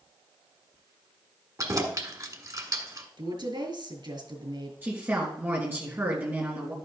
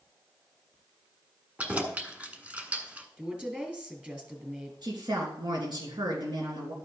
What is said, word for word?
"Do it today," suggested the maid. She'd felt more than she heard the men on the wall.